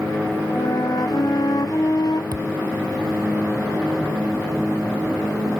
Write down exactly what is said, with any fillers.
(no speech)